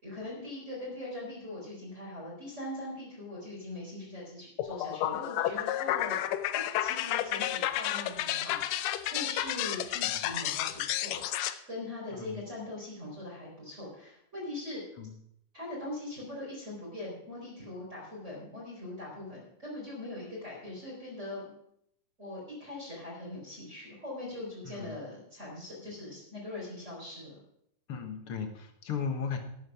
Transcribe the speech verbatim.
有可能第一个跟第二张地图我就已经开好了，第三张地图我就已经没兴趣再继续做下去了，因为我觉得说我其实整体概念就是剧情还不错，跟它的这个战斗系统做的还不错。问题是它的东西全部都一成不变，摸地图打副本，摸地图打副本，根本就没有一个改变，所以变得我一开始还很有兴趣，后面就逐渐嗯的产生，就是那个热情消失了。嗯，对，就我感